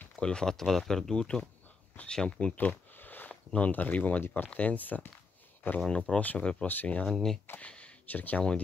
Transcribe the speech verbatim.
quello fatto vada perduto, sia un punto non d'arrivo ma di partenza per l'anno prossimo, per i prossimi anni. Cerchiamo di